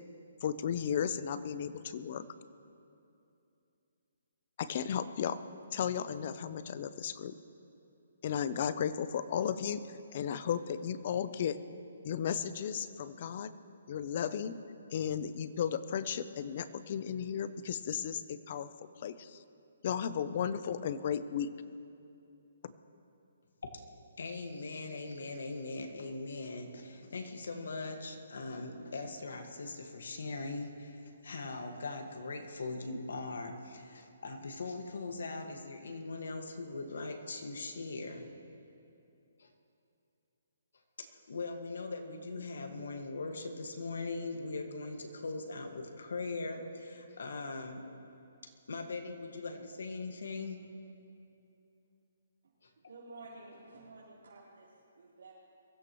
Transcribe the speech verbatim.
for three years and not being able to work. I can't help y'all, tell y'all enough how much I love this group. And I'm God grateful for all of you. And I hope that you all get your messages from God, you're loving, and that you build up friendship and networking in here, because this is a powerful place. Y'all have a wonderful and great week. Amen, amen, amen, amen. Thank you so much, um, Esther, our sister, for sharing how God grateful you are. Uh, before we close out, is there anyone else who would like to share? Well, we know that we do have morning worship this morning. We are going to close out with prayer. Um, my Betty, would you like to say anything? Good morning. Good morning, Prophetess Yvette.